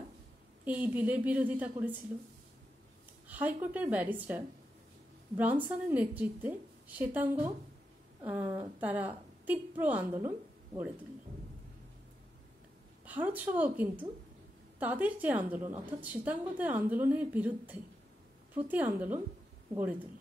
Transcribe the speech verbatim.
এই বিলের বিরোধিতা করেছিল। হাইকোর্টের ব্যারিস্টার ব্রাউনসনের নেতৃত্বে শ্বেতাঙ্গ তারা তীব্র আন্দোলন গড়ে তুলল। ভারত সভাও কিন্তু তাদের যে আন্দোলন অর্থাৎ শ্বেতাঙ্গদের আন্দোলনের বিরুদ্ধে প্রতি আন্দোলন গড়ে তুলল।